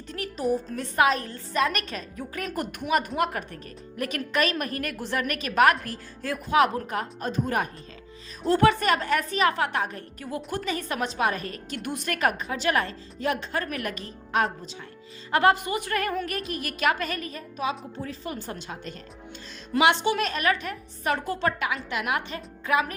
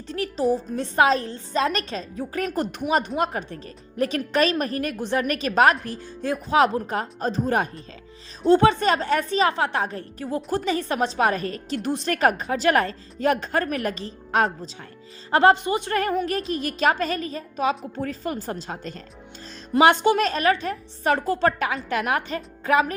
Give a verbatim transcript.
इतनी तोप, मिसाइल, सैनिक है, यूक्रेन को धुआं धुआं कर देंगे। लेकिन कई महीने गुजरने के बाद भी ये ख्वाब उनका अधूरा ही है। ऊपर से अब ऐसी आफत आ गई कि वो खुद नहीं समझ पा रहे कि दूसरे का घर जलाएं या घर में लगी आग बुझाएं। अब आप सोच रहे होंगे कि ये क्या पहेली है, तो आपको पूरी फिल्म समझाते हैं। मॉस्को में अलर्ट है, सड़कों पर टैंक तैनात है, क्रेमलिन